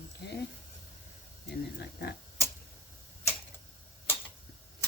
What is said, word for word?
Okay, and then like that.